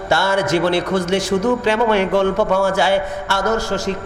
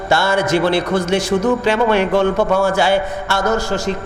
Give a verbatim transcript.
তার জীবনী খুঁজলে শুধু প্রেমময় গল্প পাওয়া যায়, আদর্শ শিক্ষা